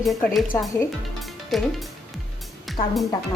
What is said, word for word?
जे कडेच आहे ते काढून टाकणार.